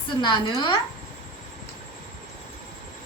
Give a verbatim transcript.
చేస్తున్నాను.